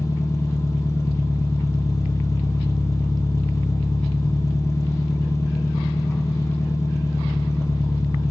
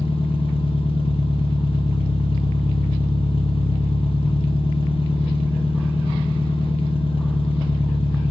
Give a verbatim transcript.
(no speech)